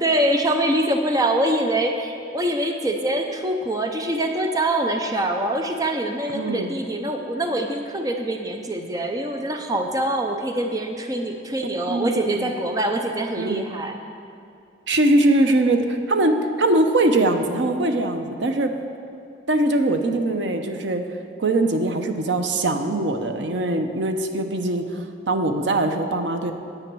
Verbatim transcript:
对，稍微理解不了。我以为我以为姐姐出国，这是一件多骄傲的事儿。我要是家里的妹妹或者弟弟，那我那我一定特别特别黏姐姐，因为我觉得好骄傲，我可以跟别人吹牛吹牛。我姐姐在国外，我姐姐很厉害。是是是是是是，他们他们会这样子，他们会这样子，但是但是就是我弟弟妹妹，就是归根结底还是比较想我的，因为因为因为毕竟当我不在的时候，爸妈对